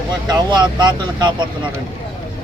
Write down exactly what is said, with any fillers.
అవ్వ తాతలను కాపాడుతున్నాడండి.